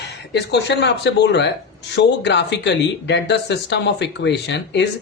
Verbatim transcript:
इस क्वेश्चन में आपसे बोल रहा है show graphically that the system of equation is